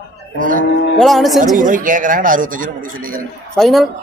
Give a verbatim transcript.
எவ்வளோ அனுசரிச்சு கேட்குறாங்க? அறுபத்தஞ்சு ரூபா முடிவு சொல்லிக்கிறேன். ஃபைனல்